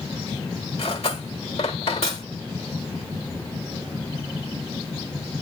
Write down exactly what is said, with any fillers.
(no speech)